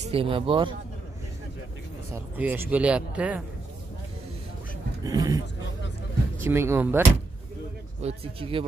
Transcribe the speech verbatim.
Sistema bor. Misol quyosh bo'lyapti. ikki ming o'n bir o'ttiz ikki ga